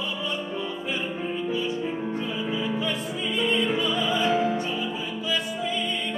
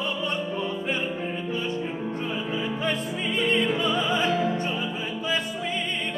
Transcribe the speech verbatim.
Je veux te suivre, je veux te suivre.